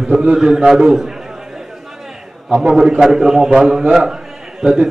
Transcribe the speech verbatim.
తొమ్మిదో తేదీ నాడు అమ్మఒడి కార్యక్రమం భాగంగా ప్రతి